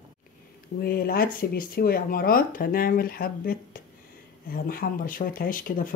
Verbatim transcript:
والعدس بيستوي يا امارات. هنعمل حبة، هنحمر شوية عيش كده في